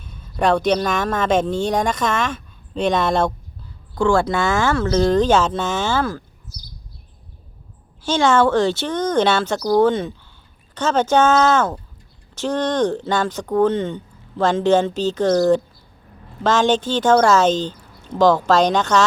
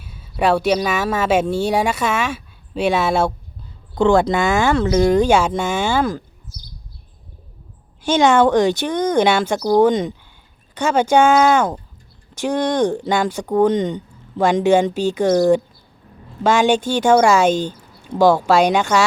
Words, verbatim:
เราเตรียมน้ำมาแบบนี้แล้วนะคะเวลาเรากรวดน้ำหรือหยาดน้ำให้เราเอ่ยชื่อนามสกุลข้าพเจ้าชื่อนามสกุลวันเดือนปีเกิดบ้านเลขที่เท่าไหร่บอกไปนะคะ